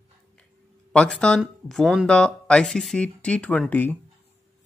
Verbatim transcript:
Pakistan won the I C C T twenty